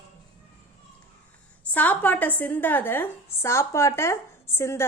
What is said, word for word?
சாப்பாட்டை சிந்தாத சாப்பாட்டை சிந்த